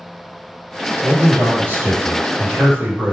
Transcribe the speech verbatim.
Open the dog's stitches and carefully brush